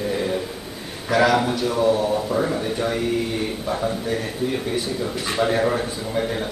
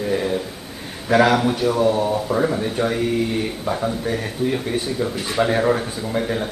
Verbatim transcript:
Eh, genera muchos problemas. De hecho, hay bastantes estudios que dicen que los principales errores que se cometen en la